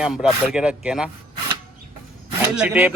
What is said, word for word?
हम बराबर के रखे ना टेप